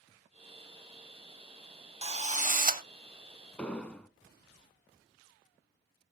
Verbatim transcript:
(no speech)